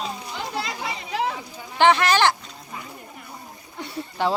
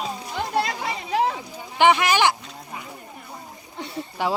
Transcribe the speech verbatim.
tao hai là tao